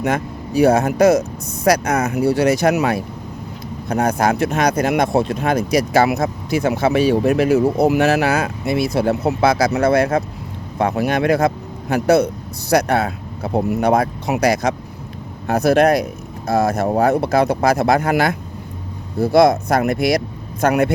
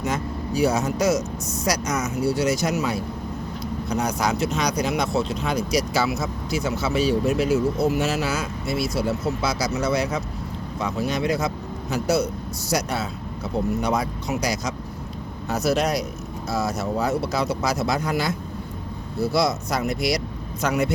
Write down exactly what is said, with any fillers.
นะเหยื่อ Hunter แซด อาร์ New Generation ใหม่ขนาด สามจุดห้า เซนน้ำหนัก หกจุดห้า ถึง เจ็ด กรัมครับที่สำคัญไปอยู่เป็นเป็นหลิวลูกอมนะนะนะไม่มีส่วนแหลมคมปลากัดมันระแวงครับฝากผลงานไว้ด้วยครับ Hunter แซด อาร์ กับผมนวัดคลองแตกครับหาซื้อได้แถววัดอุปกรณ์ตกปลาแถวบ้านท่านนะหรือก็สั่งในเพจสั่งใน